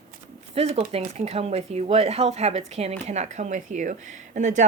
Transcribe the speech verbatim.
physical things can come with you, what health habits can and cannot come with you. And the devil